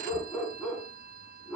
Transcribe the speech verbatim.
(no speech)